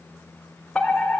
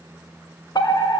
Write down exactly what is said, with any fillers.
(no speech)